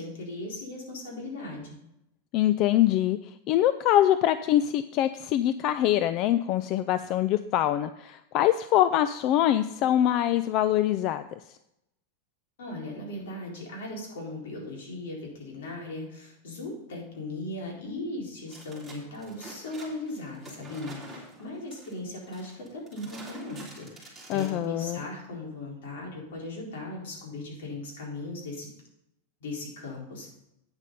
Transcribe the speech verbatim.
interesse e responsabilidade. Entendi. E no caso para quem se quer seguir carreira, né, em conservação de fauna, quais formações são mais valorizadas? Olha, na verdade, áreas como biologia, veterinária, zootecnia e gestão ambiental são valorizadas, sabia? Mas a experiência prática também conta muito. É, Aham. começar como voluntário pode ajudar a descobrir diferentes caminhos desse, desse campus.